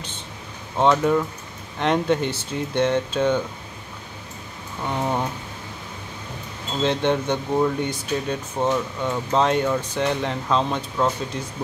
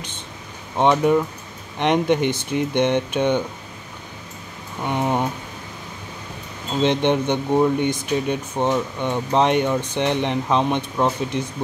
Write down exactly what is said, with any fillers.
order and the history, that uh, uh, whether the gold is traded for uh, buy or sell and how much profit is booked.